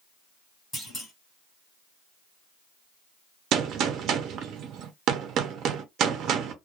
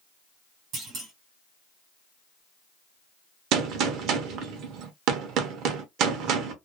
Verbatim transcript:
(no speech)